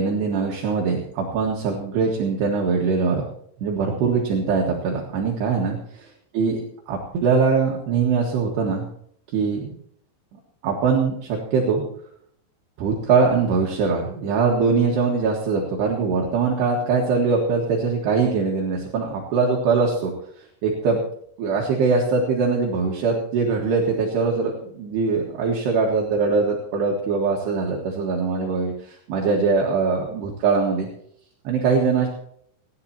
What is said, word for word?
दैनंदिन आयुष्यामध्ये आपण सगळे चिंतेनं वेढलेलो आहोत. म्हणजे भरपूर काही चिंता आहेत आपल्याला आणि काय आहे ना, की आपल्याला नेहमी असं होतं ना, की आपण शक्यतो भूतकाळ आणि भविष्यकाळ ह्या दोन्ही ह्याच्यामध्ये जास्त जगतो. कारण की वर्तमान काळात काय चालू आहे आपल्याला त्याच्याशी काही घेणं-देणं नसतं. पण आपला जो कल असतो, एक तर असे काही असतात, की त्यांना जे भविष्यात जे घडलंय ते त्याच्यावरच र जी आयुष्य काढतात, रडत-पडत, की बाबा असं झालं, तसं झालं माझ्या भवि माझ्या ज्या अ, भूतकाळामध्ये आणि काही जण